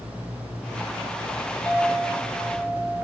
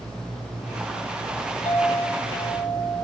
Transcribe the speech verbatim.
(no speech)